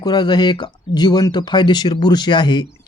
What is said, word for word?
कोराजा हे एक जिवंत फायदेशीर बुरशी आहे